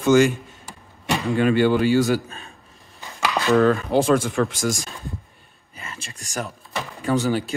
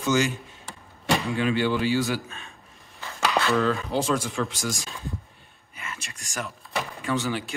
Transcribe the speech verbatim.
Hopefully, I'm going to be able to use it for all sorts of purposes. Yeah, check this out. It comes in a kit.